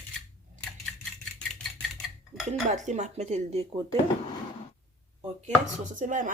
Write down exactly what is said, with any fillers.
Fin battre ma mettre le de côté. OK, so ça c'est vraiment